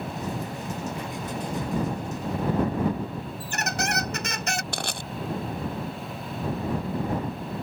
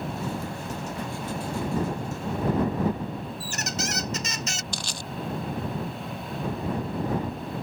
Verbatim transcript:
(no speech)